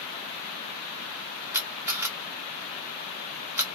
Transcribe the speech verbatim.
(no speech)